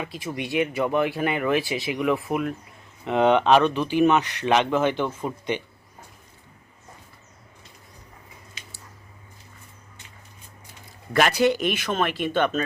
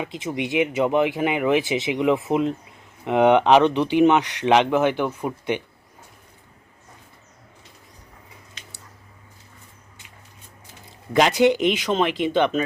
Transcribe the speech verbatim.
কিছু বীজের জবা ওইখানে রয়েছে, সেগুলো ফুল আরও দু তিন মাস লাগবে হয়তো ফুটতে। গাছে এই সময় কিন্তু আপনার